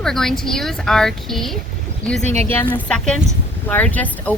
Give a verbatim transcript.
We're going to use our key using again the second largest opening.